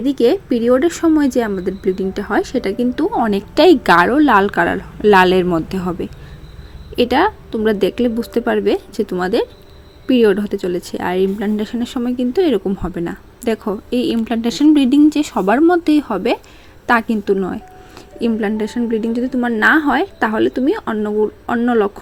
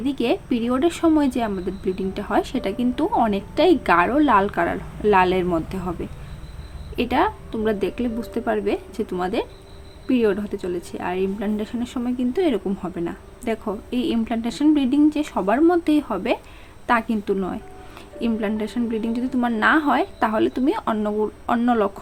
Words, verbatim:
এদিকে পিরিয়ডের সময় যে আমাদের ব্লিডিংটা হয় সেটা কিন্তু অনেকটাই গাঢ় লাল কালার লালের মধ্যে হবে। এটা তোমরা দেখলে বুঝতে পারবে যে তোমাদের পিরিয়ড হতে চলেছে। আর ইমপ্লান্টেশনের সময় কিন্তু এরকম হবে না। দেখো, এই ইমপ্লান্টেশন ব্লিডিং যে সবার মধ্যেই হবে তা কিন্তু নয়। ইমপ্লান্টেশন ব্লিডিং যদি তোমার না হয় তাহলে তুমি অন্য অন্য লক্ষণ